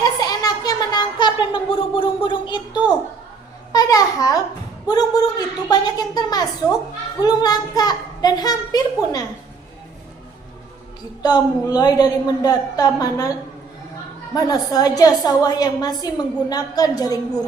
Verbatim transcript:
seenaknya menangkap dan memburu burung-burung itu. Padahal burung-burung itu banyak yang termasuk burung langka dan hampir punah. Kita mulai dari mendata mana mana saja sawah yang masih menggunakan jaring burung.